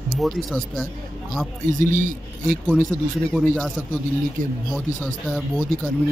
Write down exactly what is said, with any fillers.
बहुत ही सस्ता है, आप इजीली एक कोने से दूसरे कोने जा सकते हो दिल्ली के, बहुत ही सस्ता है, बहुत ही कन्वीनियंट